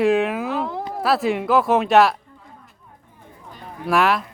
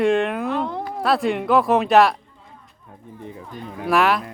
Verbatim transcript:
ถึงถ้าถึงก็คงจะนะ